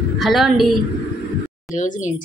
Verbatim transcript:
hello అండి, ఈరోజు నేను